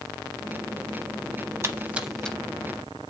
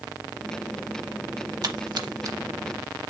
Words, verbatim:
(no speech)